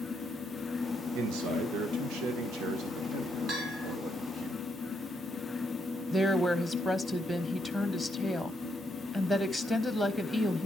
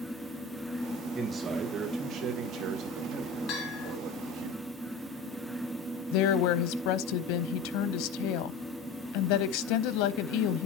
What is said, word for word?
Inside, there are two shaving chairs in the bedroom. There, where his breast had been, he turned his tail, and that extended like an eel.